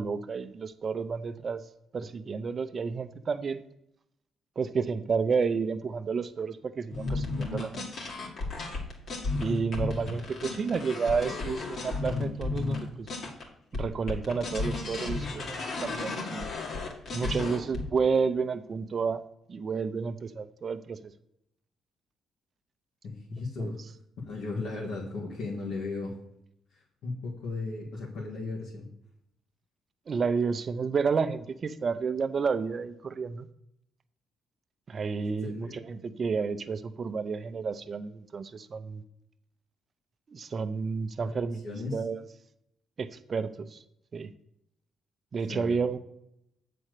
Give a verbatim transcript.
loca y los toros van detrás persiguiéndolos y hay gente también pues que se encarga de ir empujando a los toros para que sigan persiguiendo a la gente. Y normalmente pues sí, la llegada es, es una plaza de toros donde pues recolectan a todos los toros y también muchas veces vuelven al punto A y vuelven a empezar todo el proceso. Listo. No, yo la verdad como que no le veo un poco de, o sea, ¿cuál es la diversión? La diversión es ver a la gente que está arriesgando la vida y corriendo. Hay mucha Sí. gente que ha hecho eso por varias generaciones, entonces son, son Tradiciones. sanferministas expertos, sí. De hecho, había, Claro.